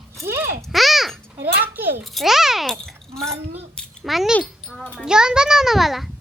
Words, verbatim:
ये हाँ रैक है रैक मन्नी मन्नी जॉन बनाने वाला